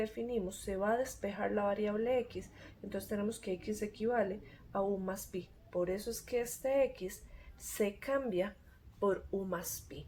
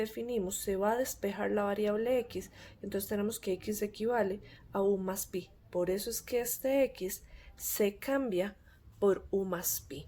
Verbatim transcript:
definimos se va a despejar la variable x, entonces tenemos que x equivale a u más pi. Por eso es que este x se cambia por u más pi.